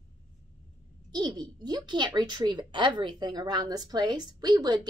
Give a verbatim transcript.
Evie, you can't retrieve everything around this place. We would